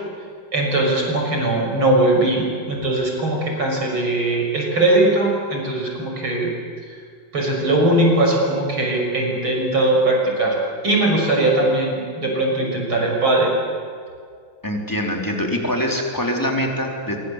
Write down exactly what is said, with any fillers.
entonces como que no, no volví, entonces como que cancelé el crédito, entonces como que pues es lo único así como que he intentado practicar. Y me gustaría también de pronto intentar el pádel. Entiendo, entiendo. ¿Y cuál es, cuál es la meta de